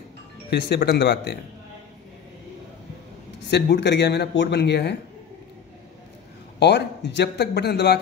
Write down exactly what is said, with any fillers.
फिर से बटन दबाते हैं। सेट बूट कर गया, मेरा पोर्ट बन गया है। और जब तक बटन दबा